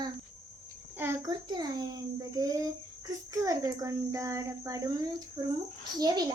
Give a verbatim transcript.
குருத்து நாள் என்பது கிறிஸ்துவர்கள் கொண்டாடப்படும் ஒரு முக்கிய விழா.